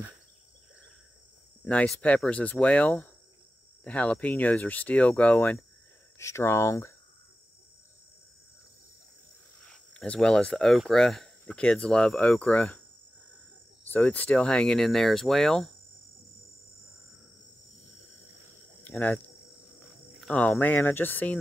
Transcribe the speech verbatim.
nice peppers as well. The jalapenos are still going strong. As well as the okra. The kids love okra. So it's still hanging in there as well. And I, oh man, I just seen